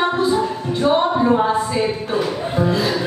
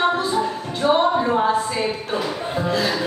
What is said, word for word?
Yo lo acepto.